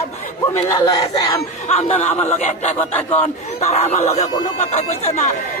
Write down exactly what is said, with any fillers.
কুমিল্লা লয়ে যায় আমরা আমার লগে একটা কথা কোন তারা আমার লগে কোনো কথা কইছে না